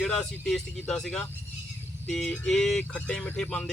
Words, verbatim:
ਜਿਹੜਾ ਅਸੀਂ ਟੇਸਟ ਕੀਤਾ ਸੀਗਾ ਤੇ ਇਹ ਖੱਟੇ ਮਿੱਠੇ ਪਨ